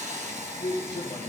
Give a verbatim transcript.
Thank you.